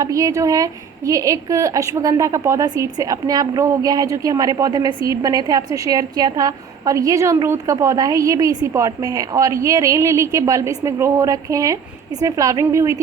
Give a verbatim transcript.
अब ये जो है ये एक अश्वगंधा का पौधा सीड से अपने आप ग्रो हो गया है, जो कि हमारे पौधे में सीड बने थे, आपसे शेयर किया था। और ये जो अमरूद का पौधा है ये भी इसी पॉट में है। और ये रेन लिली के बल्ब इसमें ग्रो हो रखे हैं, इसमें फ्लावरिंग भी हुई थी।